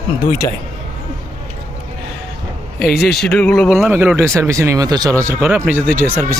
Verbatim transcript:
দুইটায়। এই যে শিডিউলগুলো বললাম এগুলো ডে সার্ভিসে নিয়মিত চলাচল করে। আপনি যদি ডে সার্ভিস